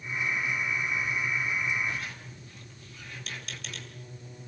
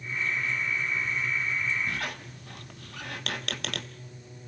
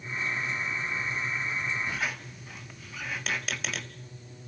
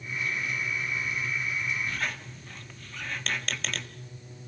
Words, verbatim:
(no speech)